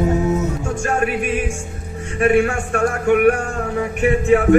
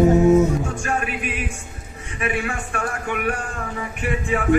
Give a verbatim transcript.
Ho già rivisto, è rimasta la collana che ti aveva